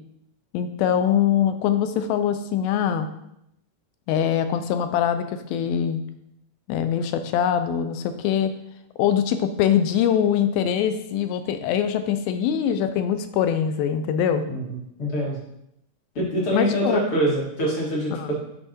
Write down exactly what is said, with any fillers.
Então, quando você falou assim, ah, é, aconteceu uma parada que eu fiquei, né, meio chateado, não sei o quê, ou do tipo, perdi o interesse e voltei. Aí eu já pensei, ih, já tem muitos poréns aí, entendeu? Uhum, entendo. E, e também Mas, de tem outra novo. coisa, que eu sinto de, tipo, Ah.